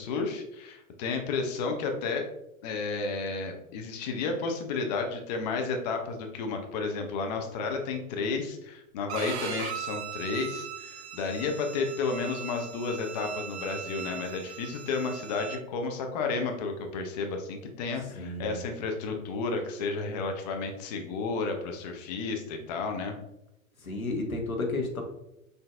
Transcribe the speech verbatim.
surf, eu tenho a impressão que até é, existiria a possibilidade de ter mais etapas do que uma, que, por exemplo, lá na Austrália tem três, no Havaí também acho que são três. Daria para ter pelo menos umas duas etapas no Brasil, né? Mas é difícil ter uma cidade como Saquarema, pelo que eu percebo, assim, que tenha essa Sim. infraestrutura, que seja relativamente segura para o surfista e tal, né? Sim, e tem toda a questão.